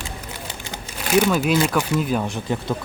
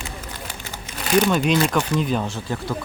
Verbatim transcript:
Фирма веников не вяжет, як то